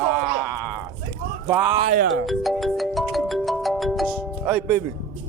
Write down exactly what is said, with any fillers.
Ah, fire! Hey, baby.